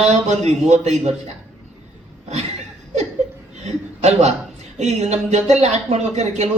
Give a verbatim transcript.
ಬಂದ್ವಿ ಮೂವತ್ತೈದು ವರ್ಷ ಅಲ್ವಾ. ಈ ನಮ್ಮ ಜೊತೆಲ್ಲ ಆಕ್ಟ್ ಮಾಡ್ಬೇಕಾದ್ರೆ ಕೆಲವು